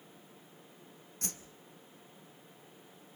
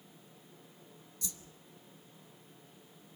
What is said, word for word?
(no speech)